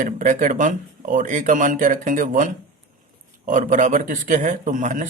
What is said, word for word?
bracket बंद और ए का मान क्या रखेंगे वन और बराबर किसके है तो माइनस